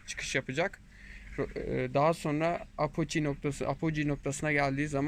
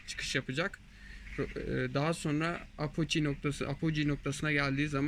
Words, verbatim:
çıkış yapacak. Daha sonra apogee noktası apogee noktasına geldiği zaman